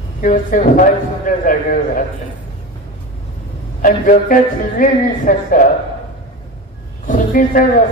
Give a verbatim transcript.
किंवा फार सुद्धा जागेवर राहत नाही आणि डोक्यात सुचलेली सत्ता चुकीचा